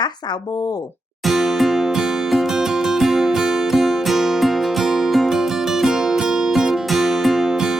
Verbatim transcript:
สาวโบ